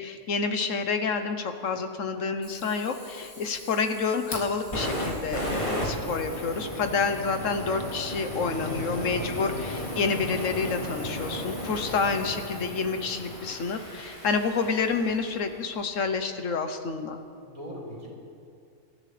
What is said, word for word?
Yeni bir şehre geldim, çok fazla tanıdığım insan yok. E, spora gidiyorum, kalabalık bir şekilde, eee, spor yapıyoruz. Padel zaten dört kişi oynanıyor. Mecbur yeni birileriyle tanışıyorsun. Kurs da aynı şekilde yirmi kişilik bir sınıf. Hani, bu hobilerim beni sürekli sosyalleştiriyor aslında. Doğru. Peki